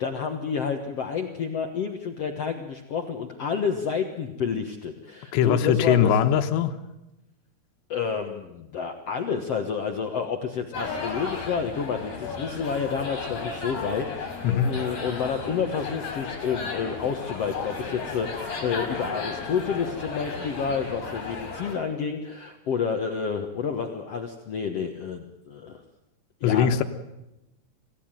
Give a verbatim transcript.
Dann haben die halt über ein Thema ewig und drei Tage gesprochen und alle Seiten belichtet. Okay, so, was für Themen war waren das so? Ähm, da alles, also, also ob es jetzt astrologisch war, guck mal, das Wissen war ja damals noch nicht so weit. Mhm. Und man hat immer versucht, sich äh, auszuweiten, ob es jetzt äh, über Aristoteles zum Beispiel war, was für Medizin anging, oder, äh, oder was alles, nee, nee. Äh, also ja. ging es da